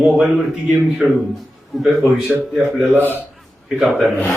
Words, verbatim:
मोबाईलवरती गेम खेळून कुठे भविष्यात ते आपल्याला हे करता येणार.